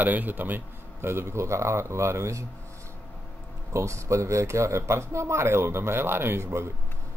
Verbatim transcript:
laranja também. Eu resolvi colocar laranja. Como vocês podem ver aqui, ó, é, parece meio amarelo, né? Mas é laranja o bagulho.